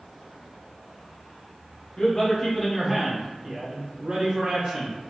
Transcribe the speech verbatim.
You had better keep it in your hand, he added, ready for action.